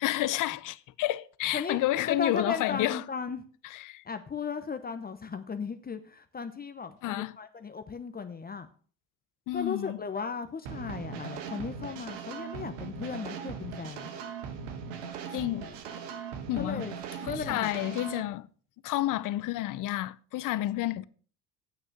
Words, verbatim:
ใช่ คราวนีมั้ นก็ไม่ขแึล้้นอยูตอน่ถ้าเรเป็าฝ่ายเดียว นตอนตอนแอบพูดก็คือตอนสองสามกว่านี้คือตอนที่แบบคอายุน้่ะ อยกว่านี้ open กว่านี้อะอืก็รู้สึกเลยม ว่าผู้ชายอะหลายๆคนที่เข้ามาเขายังไม่อยากเป็นเพื่อนนะเขาอยากเป็นแฟนนะจริงหนูว่าก็เลยผู้ชาก็เลยยที่จะเข้ามาเป็นเพื่อนอะยากผู้ชายเป็นเพื่อนกับ